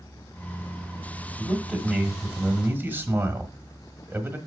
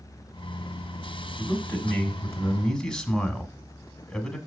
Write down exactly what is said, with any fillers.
He looked at me with an uneasy smile, evidently